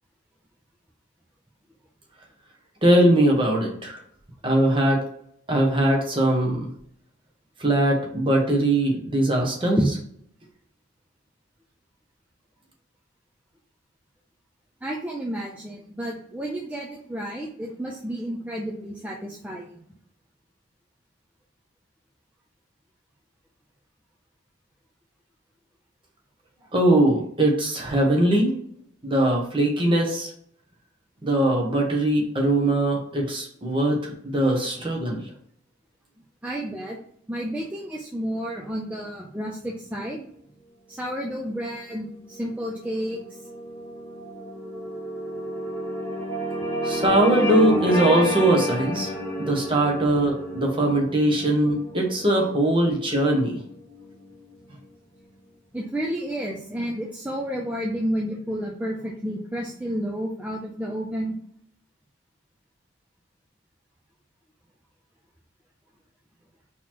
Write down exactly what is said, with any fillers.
Tell me about it. I've had I've had some flat buttery disasters. I can imagine, but when you get it right, it must be incredibly satisfying. Oh, it's heavenly. The flakiness, the buttery aroma, it's worth the struggle. I bet. My baking is more on the rustic side. Sourdough bread, simple cakes. Sourdough is also a science. The starter, the fermentation, it's a whole journey. It really is, and it's so rewarding when you pull a perfectly crusty loaf out of the oven.